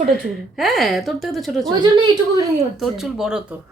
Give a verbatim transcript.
ছোট চুল। হ্যাঁ তোর থেকে তো ছোট চুল, ওই জন্য এইটুকু বেরিয়ে যাচ্ছে। তোর চুল বড় তো।